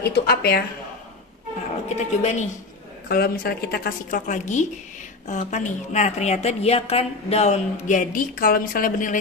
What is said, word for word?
itu up ya. Nah, lalu kita coba nih, kalau misalnya kita kasih clock lagi, apa nih? Nah, ternyata dia akan down. Jadi kalau misalnya bernilai